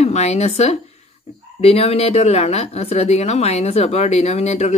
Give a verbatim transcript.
Minus ഡിനോമിനേറ്ററിലാണ്, ശ്രദ്ധിക്കണം, minus. അപ്പോൾ ഡിനോമിനേറ്ററിൽ